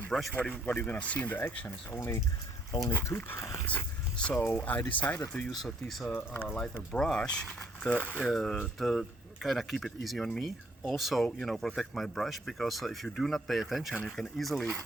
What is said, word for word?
brush, what, you, what you're gonna see in the action is only only two parts. So I decided to use a, this uh, uh, lighter brush to, uh, to kind of keep it easy on me. Also, you know, protect my brush, because uh, if you do not pay attention, you can easily